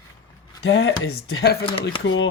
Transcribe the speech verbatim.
That is definitely cool.